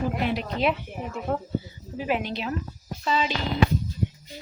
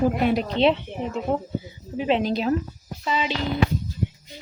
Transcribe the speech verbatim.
Suit पहन रखी है। ये देखो अभी पहनेंगे हम साड़ी।